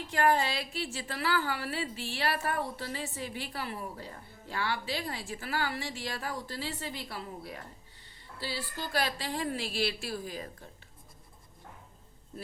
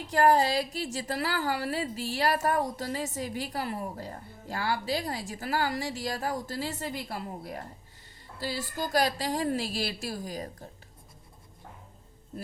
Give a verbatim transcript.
क्या है कि जितना हमने दिया था उतने से भी कम हो गया। यहाँ आप देख रहे हैं जितना हमने दिया था उतने से भी कम हो गया है, तो इसको कहते हैं नेगेटिव हेयर कट।